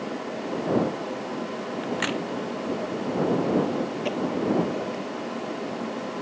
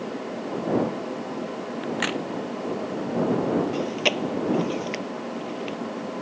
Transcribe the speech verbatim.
(no speech)